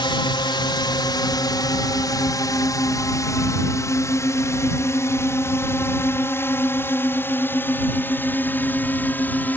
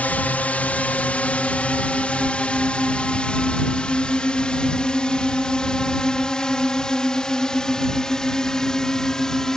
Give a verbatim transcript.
(no speech)